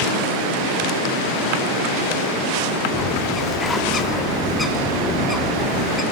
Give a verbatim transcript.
(no speech)